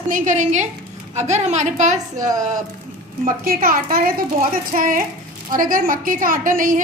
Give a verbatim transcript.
नहीं करेंगे। अगर हमारे पास आ, मक्के का आटा है तो बहुत अच्छा है, और अगर मक्के का आटा नहीं है